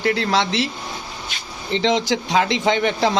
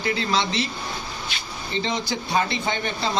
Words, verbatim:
teddy মাদি, এটা হচ্ছে থার্টি ফাইভ একটা